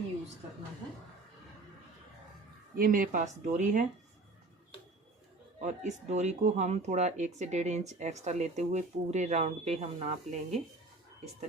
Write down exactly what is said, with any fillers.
Use करना है। ये मेरे पास डोरी है और इस डोरी को हम थोड़ा एक से डेढ़ इंच एक्स्ट्रा लेते हुए पूरे राउंड पे हम नाप लेंगे इस तरह।